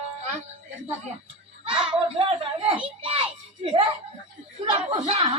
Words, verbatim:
Ha? Ako sa sa. Eh. Sudah puasa.